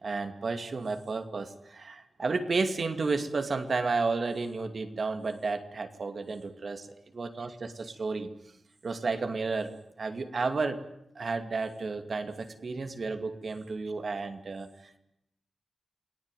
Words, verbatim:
and pursue my purpose. Every page seemed to whisper sometime I already knew deep down, but that had forgotten to trust. It was not just a story, it was like a mirror. Have you ever had that uh, kind of experience where a book came to you and uh,